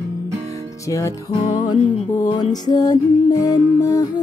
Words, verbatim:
chợt hôn buồn dần mên man.